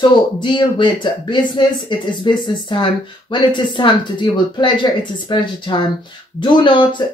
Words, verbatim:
to deal with business, it is business time. When it is time to deal with pleasure, it is pleasure time. Do not